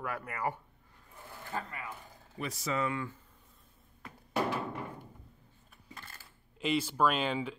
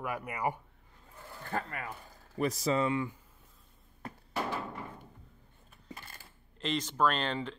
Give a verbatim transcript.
rat meow. Rat meow. With some Ace brand